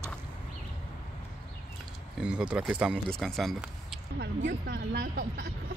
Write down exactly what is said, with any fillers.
Y nosotros aquí estamos descansando. Yo estaba al lado.